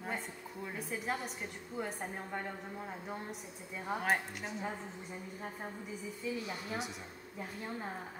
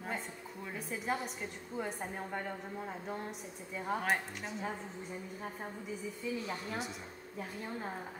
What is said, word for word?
Ouais, ouais. C'est cool. Et c'est bien parce que du coup, ça met en valeur vraiment la danse, et cetera. Ouais, clairement. Là, vous vous amuserez à faire vous des effets, mais il n'y a rien, oui, y a rien à,